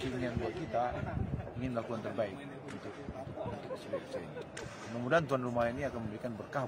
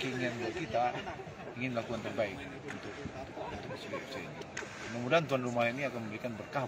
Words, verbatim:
Keinginan buat kita ingin melakukan terbaik untuk untuk untuk S B F C ini. Mudah-mudahan tuan rumah ini akan memberikan berkah